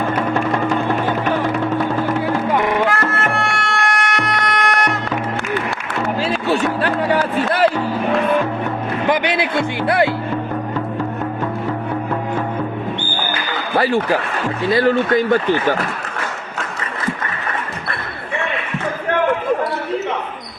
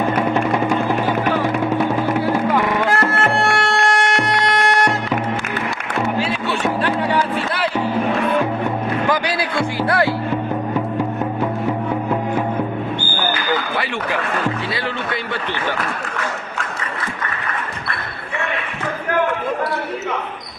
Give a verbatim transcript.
Va bene così, dai! Vai Luca, Finello Luca in battuta.